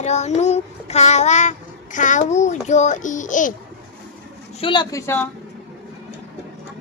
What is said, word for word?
નું ખાવા ખાવું જોઈએ. શું લખ્યું છે?